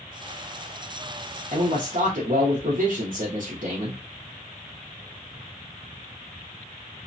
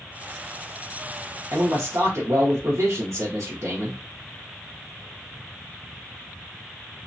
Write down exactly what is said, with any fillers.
"And we must stock it well with provisions," said Mister Damon.